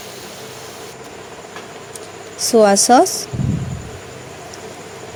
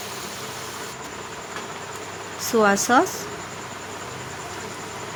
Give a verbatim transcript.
সোয়া sauce,